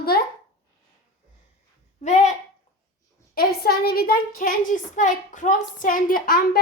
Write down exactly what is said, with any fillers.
Ve efsaneviden Kenji, Sky, Croft, Sandy, Amber